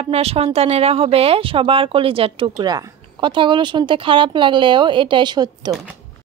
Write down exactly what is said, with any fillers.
আপনার সন্তানেরা হবে সবার কলিজার টুকরা। কথাগুলো শুনতে খারাপ লাগলেও এটাই সত্য।